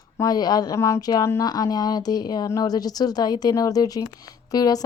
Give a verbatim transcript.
माझे आ आमचे अण्णा आणि ते नवरदेवची चुलता इथे नवरदेवची पिवळ्या